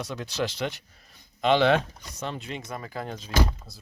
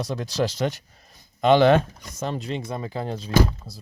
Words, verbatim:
sobie trzeszczeć, ale sam dźwięk zamykania drzwi